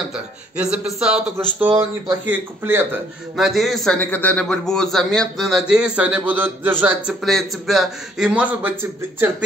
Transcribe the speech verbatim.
Я записал только что неплохие куплеты. Надеюсь, они когда-нибудь будут заметны. Надеюсь, они будут держать теплее тебя. И, может быть, терпеть.